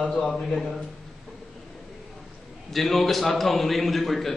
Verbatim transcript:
तो आपने क्या करा? जिन लोगों के साथ था उन्होंने ही मुझे कोई